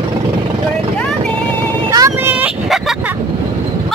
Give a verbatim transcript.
We're coming! Coming!